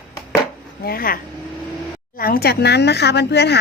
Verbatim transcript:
เนี่ยค่ะหลังจากนั้นนะคะเพื่อนๆ